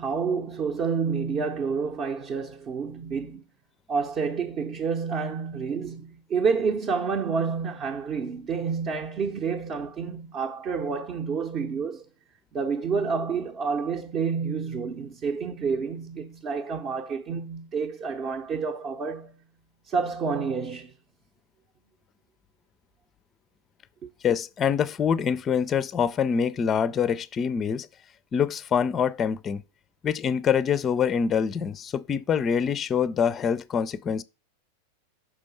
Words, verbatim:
how social media glorifies just food with aesthetic pictures and reels. Even if someone was hungry, they instantly crave something after watching those videos. The visual appeal always plays a huge role in shaping cravings. It's like a marketing takes advantage of our subconscious. Yes, and the food influencers often make large or extreme meals looks fun or tempting, which encourages overindulgence. So people rarely show the health consequence.